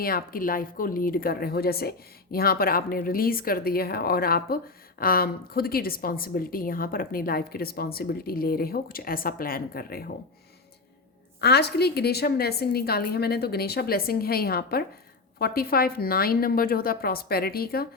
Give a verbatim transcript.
आपकी लाइफ को लीड कर रहे हो। जैसे यहाँ पर आपने रिलीज़ कर दिया है और आप आ, खुद की रिस्पॉन्सिबिलिटी, यहाँ पर अपनी लाइफ की रिस्पॉन्सिबिलिटी ले रहे हो, कुछ ऐसा प्लान कर रहे हो। आज के लिए गणेशा ब्लेसिंग निकाली है मैंने, तो गणेशा ब्लेसिंग है यहाँ पर फोर्टी फाइव नाइन नंबर जो होता है प्रॉस्पेरिटी का,